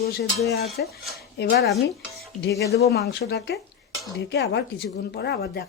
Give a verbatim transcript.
সেদ্ধ হয়ে আছে। এবার আমি ঢেকে দেবো মাংসটাকে, ঢেকে আবার কিছুক্ষণ পরে আবার দেখা